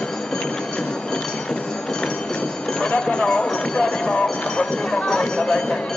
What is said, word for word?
お腹の内側にもご注目をいただいて